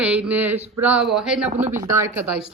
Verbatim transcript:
Peynir. Bravo. Hena bunu bildi arkadaşlar.